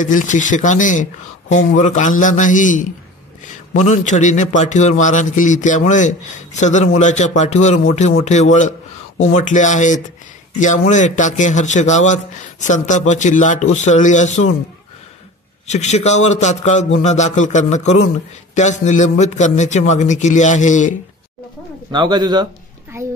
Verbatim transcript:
शिक्षकाने होमवर्क आणला नाही म्हणून छडीने पाठीवर मारहाण केली. त्यामुळे सदर मुलाच्या पाठीवर मोठे मोठे वळ उमटले आहेत. यामुळे टाके हर्ष गावात संतापाची लाट उसळली असून शिक्षकावर तात्काळ गुन्हा दाखल करणं करून त्यास निलंबित करण्याची मागणी केली आहे. नाव काय तुझं?